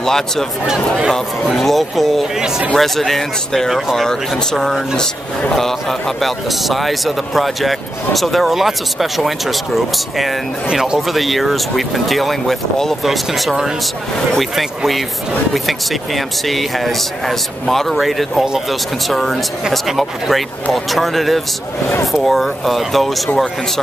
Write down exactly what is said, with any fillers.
Lots of, of local residents. There are concerns uh, about the size of the project. So there are lots of special interest groups, and you know, over the years we've been dealing with all of those concerns. We think we've we think C P M C has has moderated all of those concerns, has come up with great alternatives for uh, those who are concerned.